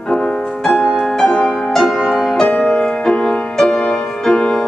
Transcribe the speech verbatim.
(no speech)